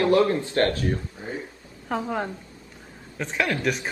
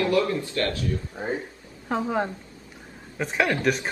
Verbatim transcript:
Logan statue, right? How fun. That's kind of disgusting.